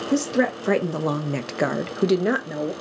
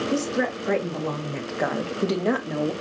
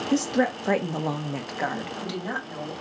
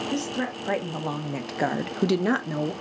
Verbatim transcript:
This threat frightened the long-necked guard, who did not know